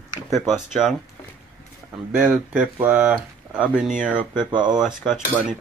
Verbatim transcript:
pepper strong, and bell pepper, habanero pepper, or Scotch bonnet